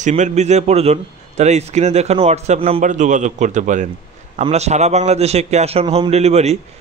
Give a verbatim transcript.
সিমের বীজের প্রয়োজন তারা স্ক্রিনে দেখানো হোয়াটসঅ্যাপ নাম্বারে যোগাযোগ করতে পারেন। আমরা সারা বাংলাদেশে ক্যাশ অন হোম ডেলিভারি